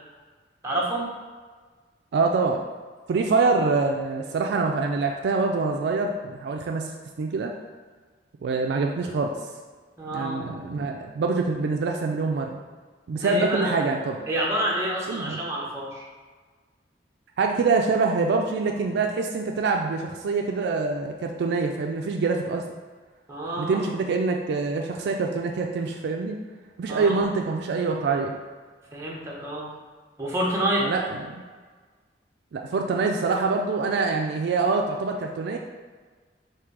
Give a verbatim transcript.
تعرفهم؟ اه طبعا. فري فاير، آه، الصراحه انا انا لعبتها برضه وانا صغير من حوالي خمس ست سنين كده، وما عجبتنيش خالص. يعني اه. ما بابجي كانت بالنسبه لي احسن مليون مره بسبب هي بقى كل حاجه يعني طبعا. هي عباره عن ايه اصلا عشان ما اعرفهاش؟ حاجه كده شبه بابجي، لكن بقى تحس انت بتلعب بشخصيه كده كرتونيه، فاهم؟ مفيش جرافيك اصلا، بتمشي كده اه. كانك آه، شخصيه كرتونيه كده بتمشي، فاهمني؟ مفيش اي اه، منطق ومفيش اي واقعيه. فهمتك. اه، وفورتنايت؟ لا لا، فورتنايت الصراحه برضو انا يعني هي اه تعتبر كرتونيه،